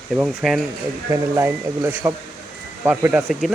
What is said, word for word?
এবং ফ্যান ফ্যানের লাইন এগুলো সব পারফেক্ট আছে কিনা